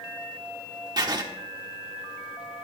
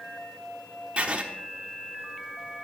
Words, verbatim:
(no speech)